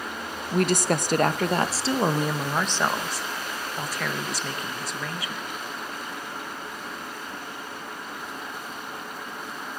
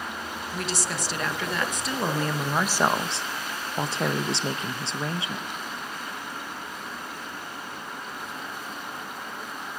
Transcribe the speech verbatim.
We discussed it after that, still only among ourselves, while Terry was making his arrangement.